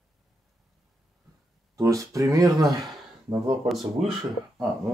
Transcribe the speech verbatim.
То есть примерно на два пальца выше. А, ну